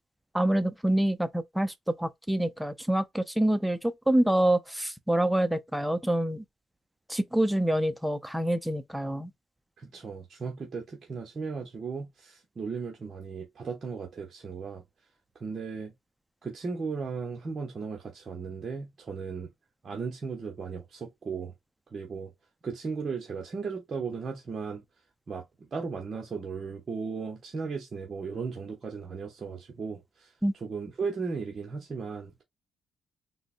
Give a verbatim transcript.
아무래도 분위기가 백팔십 도 바뀌니까 중학교 친구들이 조금 더 뭐라고 해야 될까요? 좀 짓궂은 면이 더 강해지니까요. 그쵸. 중학교 때 특히나 심해가지고 놀림을 좀 많이 받았던 것 같아요, 그 친구가. 근데 그 친구랑 한 번 전학을 같이 왔는데 저는 아는 친구들도 많이 없었고, 그리고 그 친구를 제가 챙겨줬다고는 하지만 막 따로 만나서 놀고 친하게 지내고 이런 정도까지는 아니었어가지고 조금 후회되는 일이긴 하지만